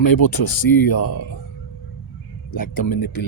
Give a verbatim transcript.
I'm able to see uh, like the manipulation.